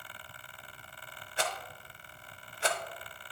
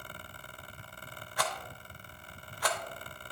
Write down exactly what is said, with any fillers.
(no speech)